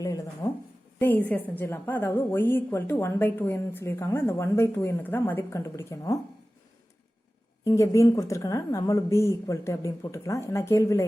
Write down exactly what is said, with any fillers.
எழுதணும். இதே ஈஸியாக செஞ்சிடலாம்ப்பா. அதாவது Y equal to one by two என் சொல்லியிருக்காங்களா, அந்த ஒன் பை டூ எண்ணுக்கு தான் மதிப்பு கண்டுபிடிக்கணும். இங்கே பின்னு கொடுத்துருக்கனா நம்மளும் பி ஈக்குவல் டு அப்படின்னு போட்டுக்கலாம். ஏன்னா கேள்வியில்